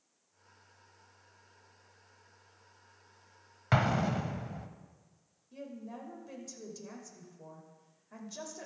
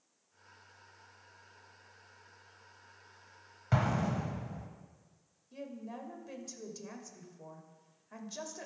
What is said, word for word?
He had never been to a dance before, and just at